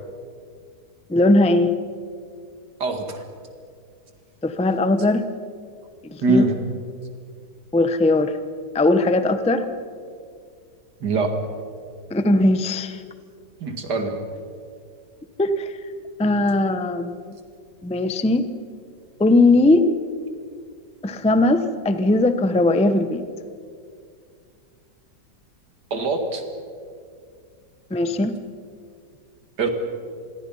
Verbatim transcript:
لونها ايه؟ اخضر. التفاح الاخضر، الكيوي مم. والخيار. اقول حاجات اكتر؟ لا. ماشي. اسألك. آه ماشي. قولي خمس أجهزة كهربائية في البيت. خلاط. ماشي.